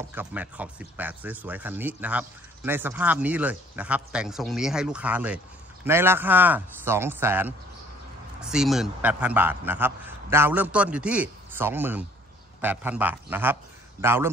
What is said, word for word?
กับแม็กขอบสิบแปดสวยๆคันนี้นะครับในสภาพนี้เลยนะครับแต่งทรงนี้ให้ลูกค้าเลยในราคา สองแสนสี่หมื่นแปดพัน บาทนะครับดาวเริ่มต้นอยู่ที่ สองหมื่นแปดพัน บาทนะครับดาวเริ่ม